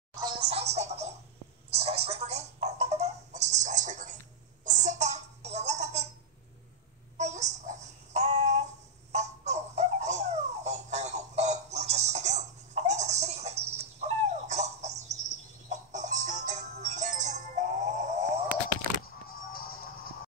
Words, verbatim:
Playing the skyscraper game. Skyscraper game? What's the skyscraper game? You sit back and you look up in where you used to live. Uh, uh, oh, oh, oh, very little, uh, blue just skidoo into the city of it. Come on. Blue skidoo, we can too.